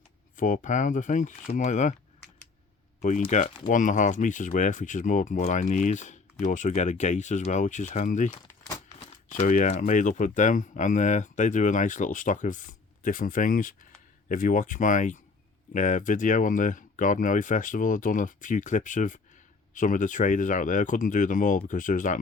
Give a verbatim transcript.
four pounds, I think, something like that. But you can get one and a half meters worth, which is more than what I need. You also get a gate as well, which is handy. So yeah, I made up with them, and uh, they do a nice little stock of different things. If you watch my uh, video on the Garden Rally Festival, I've done a few clips of some of the traders out there. I couldn't do them all because there's that